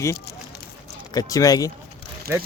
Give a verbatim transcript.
कच्ची मैगी